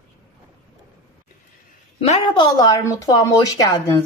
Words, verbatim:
Merhabalar, mutfağıma hoş geldiniz.